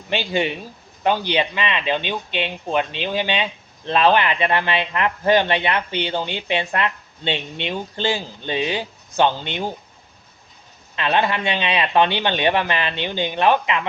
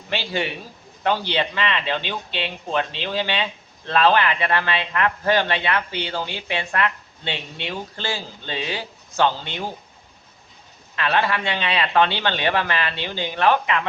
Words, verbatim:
ไม่ถึงต้องเหยียดมากเดี๋ยวนิ้วเกร็งปวดนิ้วใช่ไหมเราอาจจะทำไมครับเพิ่มระยะฟรีตรงนี้เป็นสักหนึ่งนิ้วครึ่งหรือสองนิ้วอ่ะแล้วทำยังไงอ่ะตอนนี้มันเหลือประมาณนิ้วหนึ่งแล้วกลับ